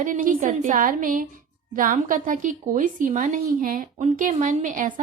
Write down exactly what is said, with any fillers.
नहीं करते। संसार में राम कथा की कोई सीमा नहीं है। उनके मन में ऐसा